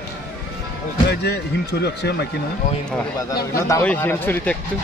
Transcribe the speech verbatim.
এই যে হিমছড়ি অক্ষয় মাকিনা ও হিমছড়ি বাজার ওই হিমছড়িতে একটু